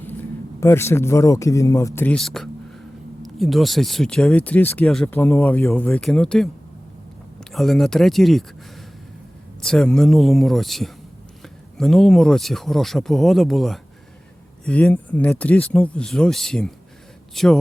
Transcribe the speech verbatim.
Перших два роки він мав тріск, і досить суттєвий тріск, я вже планував його викинути. Але на третій рік, це в минулому році, в минулому році хороша погода була, він не тріснув зовсім. Цього